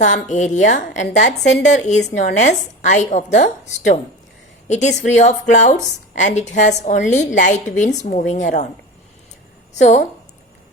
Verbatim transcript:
thumb area, and that center is known as eye of the storm. It is free of clouds and it has only light winds moving around. So,